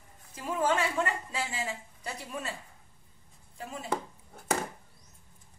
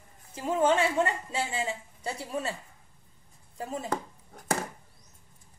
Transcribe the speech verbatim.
Chị muốn uống này, muốn này, này này này, cho chị muốn này, cho muốn này.